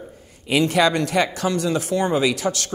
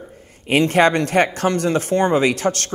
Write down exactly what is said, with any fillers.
In-cabin tech comes in the form of a touchscreen